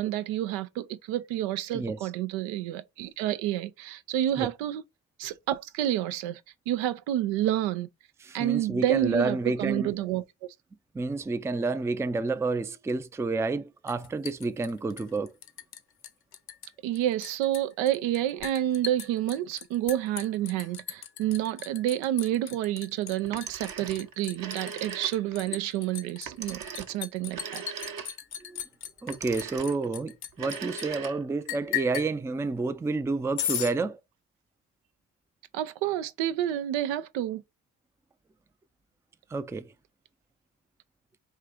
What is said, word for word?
that you have to equip yourself Yes. according to the U I uh, A I. So you Yeah. have to s- upskill yourself. You have to learn, Means and we then can you have learn, to we come into can the workforce. means we can learn, we can develop our skills through A I. After this, we can go to work. Yes, so uh, A I and uh, humans go hand in hand. Not they are made for each other, not separately. That it should vanish human race. No, it's nothing like that. Okay, so what you say about this that A I and human both will do work together? Of course, they will. They have to. Okay.